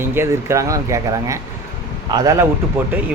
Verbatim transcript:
எங்கேயாவது இருக்கிறாங்கன்னு கேட்குறாங்க. அதெல்லாம் விட்டு போட்டு